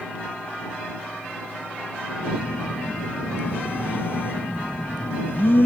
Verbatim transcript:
(no speech)